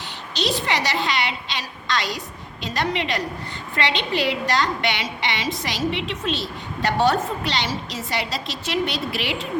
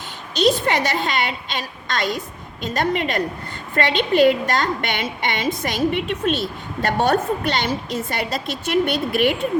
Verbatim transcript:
Each feather had an eyes in the middle. Freddy played the band and sang beautifully. The wolf climbed inside the kitchen with great